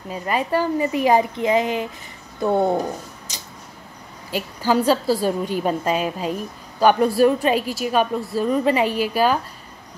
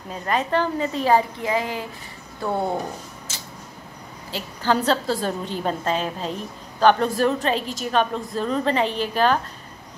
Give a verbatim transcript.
में रायता हमने तैयार किया है, तो एक थम्स अप तो ज़रूर ही बनता है भाई। तो आप लोग ज़रूर ट्राई कीजिएगा, आप लोग ज़रूर बनाइएगा।